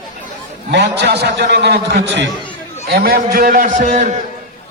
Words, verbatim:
মঞ্চে আসার জন্য অনুরোধ করছি। M M জুয়েলার্সের